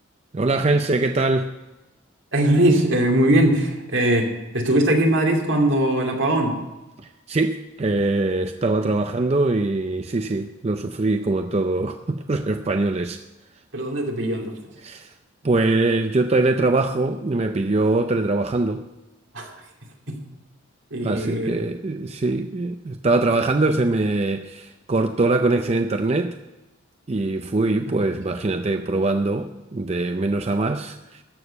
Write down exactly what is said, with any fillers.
Hola, Gense, ¿qué tal? Hey, Luis, eh, muy bien. Eh, ¿estuviste aquí en Madrid cuando el apagón? Sí, eh, estaba trabajando y sí, sí, lo sufrí como todos los españoles. ¿Pero dónde te pilló entonces? Pues yo teletrabajo y me pilló teletrabajando. Así Y que sí, estaba trabajando, se me cortó la conexión a internet y fui, pues imagínate, probando de menos a más